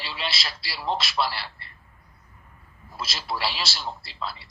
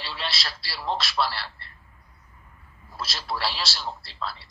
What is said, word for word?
शक्ति और मोक्ष पाने आते हैं, मुझे बुराइयों से मुक्ति पानी